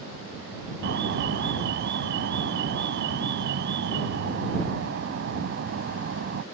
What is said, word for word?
(no speech)